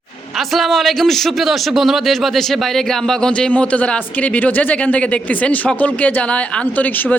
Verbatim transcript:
আসসালামু আলাইকুম সুপ্রিয় দর্শক বন্ধুরা, দেশ বা দেশের বাইরে গ্রাম বা গঞ্জে এই মুহূর্তে যারা আজকের ভিডিও যে যেখান থেকে দেখতেছেন সকলকে জানায় আন্তরিক শুভেচ্ছা।